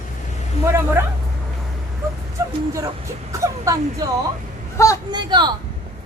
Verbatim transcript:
뭐라 뭐라? 좀 저렇게 큰 방죠? 하, 내가